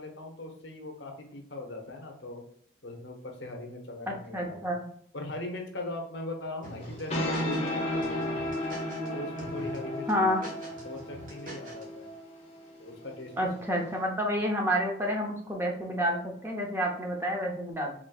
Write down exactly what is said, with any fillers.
लेता हूँ तो उससे ही वो काफ़ी तीखा हो जाता है ना, तो उसमें ऊपर से हरी मिर्च वगैरह नहीं अच्छा डालता हूँ। अच्छा। और हरी मिर्च का जो आप मैं बता रहा हूँ ना कि जैसे कोई चटनी बनाता है तो उसमें थोड़ी हरी मिर्च डाल हाँ। देता हूँ, तो वो चटनी में ही आ जाता है, तो उसका टेस्ट अच्छा उसमें अच्छा, मतलब ये हमारे ऊपर है, हम उसको वैसे भी डाल सकते हैं जैसे आपने बताया, वैसे भी डाल सकते हैं।